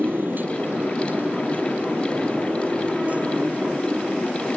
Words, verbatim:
(no speech)